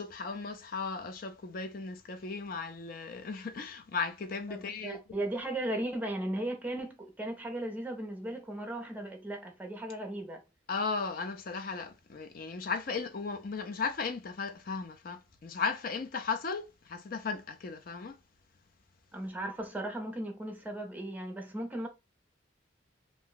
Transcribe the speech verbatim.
الصبح اول ما اصحى اشرب كوبايه النسكافيه مع ال... مع الكتاب طب بتاعي. هي هي دي حاجة غريبة، يعني ان هي كانت كانت حاجة لذيذة بالنسبة لك ومرة واحدة بقت لأ، فدي حاجة غريبة. اه انا بصراحه لا، يعني مش عارفه ايه هو مش مش عارفه امتى، فا- فاهمه فاهمه مش عارفه امتى حصل، حسيتها فجاه كده، فاهمه. أنا مش عارفة الصراحة ممكن يكون السبب ايه يعني، بس ممكن